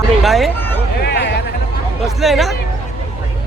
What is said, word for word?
काय बसलंय ना